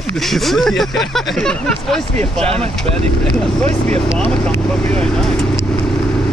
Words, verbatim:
It's supposed to be a farmer. It's supposed to be a farmer coming, but we don't know.